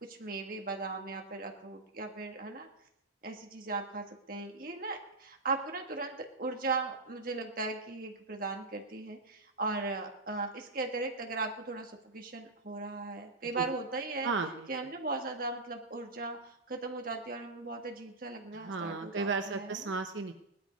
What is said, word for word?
कुछ मेवे, बादाम या फिर अखरोट या फिर है ना, ऐसी चीज़ें आप खा सकते हैं। ये ना आपको ना तुरंत ऊर्जा मुझे लगता है कि एक प्रदान करती है और अ, इसके अतिरिक्त अगर आपको थोड़ा सफोकेशन हो रहा है, कई बार जी। होता ही है हाँ, कि हम ना बहुत ज़्यादा मतलब ऊर्जा खत्म हो जाती है और हमें बहुत अजीब-सा लगना स्टार्ट हाँ, हो कई बार जाता ऐसा लगता है है, है ना? साँस ही नहीं